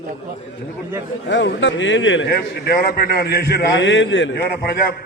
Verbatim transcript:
development చేసి ఏమైనా ప్రజా